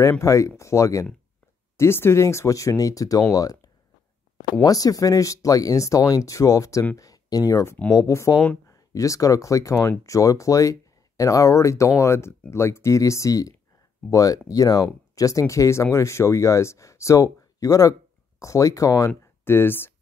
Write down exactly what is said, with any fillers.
Rampy plugin. These two things what you need to download. Once you finish like installing two of them in your mobile phone, you just gotta click on JoyPlay. And I already downloaded like D D C, but you know, just in case, I'm gonna show you guys. So you gotta click on this